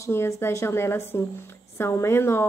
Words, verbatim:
das janelas, assim, são menores.